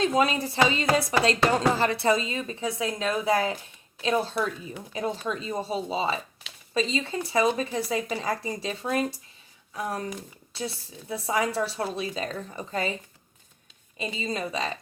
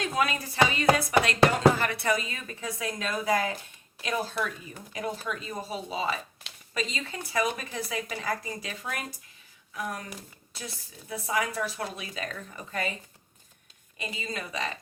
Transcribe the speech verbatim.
wanting to tell you this, but they don't know how to tell you because they know that it'll hurt you. It'll hurt you a whole lot. But you can tell because they've been acting different. Um, just the signs are totally there, okay? And you know that.